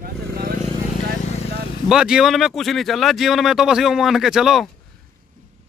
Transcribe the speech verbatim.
बस जीवन में कुछ नहीं चल रहा, जीवन में तो बस यूं मान के चलो